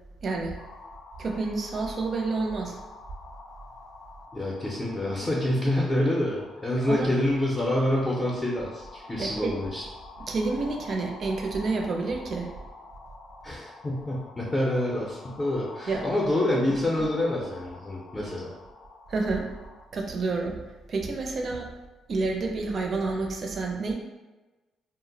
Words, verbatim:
Yani köpeğin sağ solu belli olmaz. Ya kesinlikle. Aslında kediler de öyle de. En azından Ama kedinin bu zarar verme potansiyeli az. Çünkü e, hırsız olduğu için. Kedi minik, hani en kötü ne yapabilir ki? Neler neler aslında da. Ya. Ama doğru yani, bir insan öldüremez yani mesela. Katılıyorum. Peki mesela ileride bir hayvan almak istesen ne